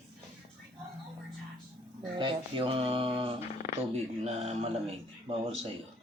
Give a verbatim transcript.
Kahit yung tubig na malamig, bawal sa'yo.